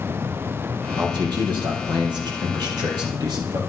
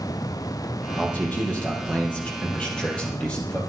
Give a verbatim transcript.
I'll teach you to stop playing some impish tricks on decent folk.